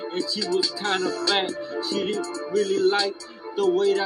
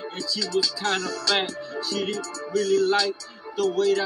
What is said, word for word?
and she was kind of fat. She didn't really like the way that